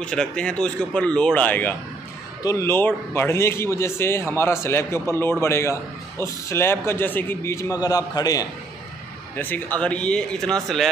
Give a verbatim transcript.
कुछ रखते हैं तो इसके ऊपर लोड आएगा, तो लोड बढ़ने की वजह से हमारा स्लैब के ऊपर लोड बढ़ेगा। और स्लैब का जैसे कि बीच में अगर आप खड़े हैं, जैसे कि अगर ये इतना स्लैब